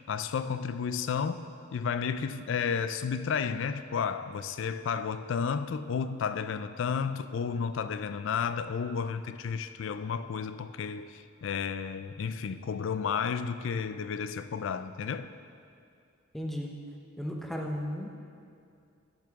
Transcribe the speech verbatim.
a sua contribuição e vai meio que é, subtrair, né? Tipo, ah, você pagou tanto, ou está devendo tanto, ou não está devendo nada, ou o governo tem que te restituir alguma coisa porque, é, enfim, cobrou mais do que deveria ser cobrado, entendeu? Entendi. Eu, não- cara, não-